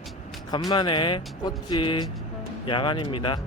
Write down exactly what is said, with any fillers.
간만에 꽃집 야간입니다.